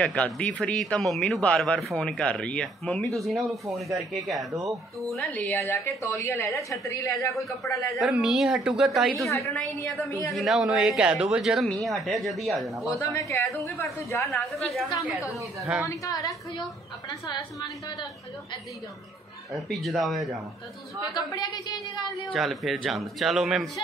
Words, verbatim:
ਗਾਦੀ ਤਾਂ ਮੰਮੀ ਨੂੰ ਬਾਰ-ਬਾਰ ਫੋਨ ਕਰ ਰਹੀ ਹੈ। ਮੰਮੀ ਤੁਸੀਂ ਨਾ ਉਹਨੂੰ ਫੋਨ ਕਰਕੇ ਕਹਿ ਦੋ ਤੂੰ ਨਾ ਲੈ ਆ ਜਾ ਕੇ ਤੌਲੀਆ ਲੈ ਜਾ, ਛਤਰੀ ਲੈ ਜਾ, ਕੋਈ ਕੱਪੜਾ ਲੈ ਜਾ। ਪਰ ਮੀਂਹ ਹਟੂਗਾ ਤਾਂ ਹੀ ਤੁਸੀਂ ਹਟਣਾ ਹੀ ਨਹੀਂ ਹੈ ਤਾਂ ਮੀਂਹ ਤੁਸੀਂ ਨਾ ਉਹਨੂੰ ਇਹ ਕਹਿ ਦੋ ਵੀ ਜਦ ਮੀਂਹ ਹਟਿਆ ਜਦ ਹੀ ਆ ਜਾਣਾ। ਉਹ ਤਾਂ ਮੈਂ ਕਹਿ ਦੂੰਗੀ ਪਰ ਤੂੰ ਜਾ ਲੰਘ ਤਾਂ ਜਾ। ਮੈਂ ਕਹਿ ਦੂੰਗੀ ਫੋਨ ਘਰ ਰੱਖ ਜੋ, ਆਪਣਾ ਸਾਰਾ ਸਮਾਨ ਘਰ ਰੱਖ ਜੋ, ਏਦਾਂ ਹੀ ਜਾਓ ਭਿੱਜਦਾ ਹੋਇਆ ਜਾਵਾਂ ਤਾਂ ਤੁਸੀਂ ਕੱਪੜਿਆਂ ਕੇ ਚੇਂਜ ਕਰ ਲਿਓ। ਚੱਲ ਫਿਰ ਜਾਂਦ ਚਲੋ ਮੈਂ